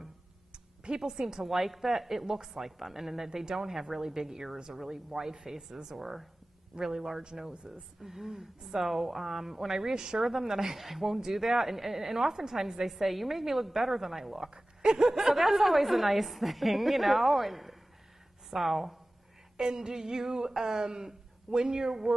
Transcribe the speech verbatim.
people seem to like that it looks like them, and that they don't have really big ears or really wide faces or really large noses. Mm-hmm. So um, when I reassure them that I, I won't do that, and, and, and oftentimes they say, you make me look better than I look. So that's always a nice thing, you know. And so. And do you, um, when you're working